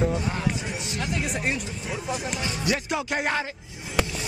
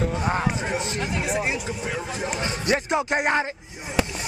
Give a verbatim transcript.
I think it's an injury. Let's go, Chaotic.